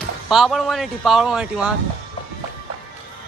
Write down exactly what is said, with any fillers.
power one eighty power one eighty वहाँ